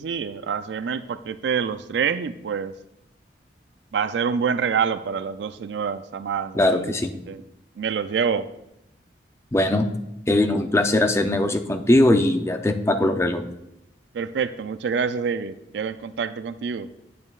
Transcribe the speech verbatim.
Sí, hacerme el paquete de los tres y pues va a ser un buen regalo para las dos señoras amadas. Claro que sí. Eh, Me los llevo. Bueno, Kevin, un placer hacer negocios contigo y ya te empaco los relojes. Perfecto, muchas gracias, David. Quedo en contacto contigo.